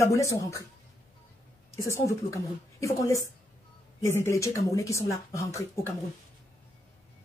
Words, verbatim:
Gabonais sont rentrés. Et c'est ce qu'on veut pour le Cameroun. Il faut qu'on laisse les intellectuels camerounais qui sont là rentrer au Cameroun.